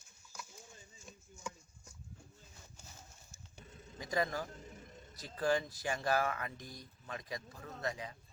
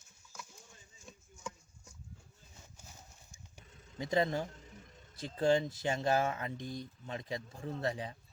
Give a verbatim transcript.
मित्रांनो, चिकन, शेंगा, अंडी मडक्यात भरून झाल्या.